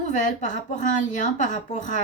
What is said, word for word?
nouvelle, par rapport à un lien, par rapport à